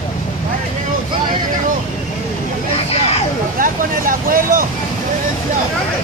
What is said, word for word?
Acá con el abuelo.